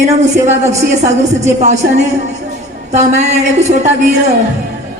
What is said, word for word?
ਇਹਨਾਂ ਨੂੰ ਸੇਵਾ ਬਖਸ਼ੀ ਹੈ ਸਾਧੂ ਸੱਚੇ ਪਾਤਸ਼ਾਹ ਨੇ। ਤਾਂ ਮੈਂ ਇੱਕ ਛੋਟਾ ਵੀਰ